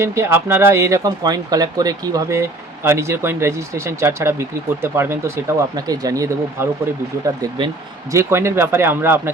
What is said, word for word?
कि আপনারা এই রকম কয়েন কালেক্ট করে কিভাবে নিজের কয়েন রেজিস্ট্রেশন চার্জ ছাড়া বিক্রি করতে পারবেন, তো সেটাও আপনাকে জানিয়ে দেবো। ভালো করে ভিডিওটা দেখবেন। যে কয়েনের ব্যাপারে আমরা আপনাকে